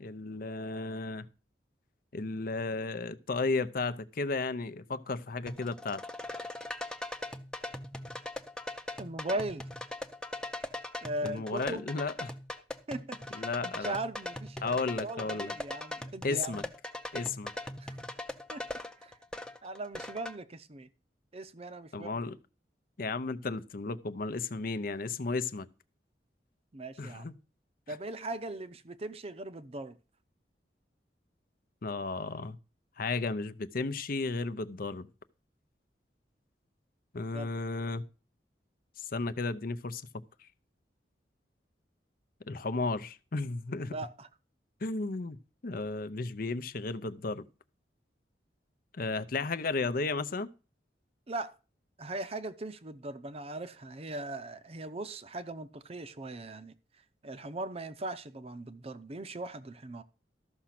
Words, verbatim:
ال ال الطاقية بتاعتك كده، يعني فكر في حاجة كده بتاعتك. الموبايل. آه الموبايل لا. لا مش لا عارف، مفيش هقول لك هقول لك يا عم ادي يا عم. اسمك اسمك انا مش بملك اسمي، اسمي انا مش طب بملك. اقول يا عم انت اللي بتملكه، امال الاسم مين؟ يعني اسمه اسمك. ماشي يا عم. طب ايه الحاجة اللي مش بتمشي غير بالضرب؟ اه، حاجة مش بتمشي غير بالضرب. فكر. آه. استنى كده، اديني فرصة افكر. الحمار. لا. آه. مش بيمشي غير بالضرب. آه. هتلاقي حاجة رياضية مثلا. لا، هي حاجة بتمشي بالضرب، أنا عارفها. هي هي بص، حاجة منطقية شوية يعني. الحمار ما ينفعش طبعا بالضرب، بيمشي وحده الحمار.